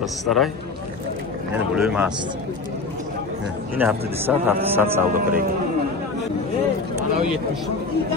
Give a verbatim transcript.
Staraj. En een bloemhaast. Yine hafta dışarı hafta sat saldı kregi.